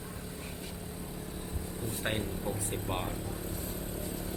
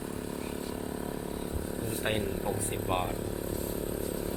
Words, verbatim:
เส้นหกสิบบาท